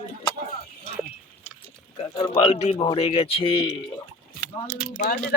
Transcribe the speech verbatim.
কাকার বালতি ভরে গেছে।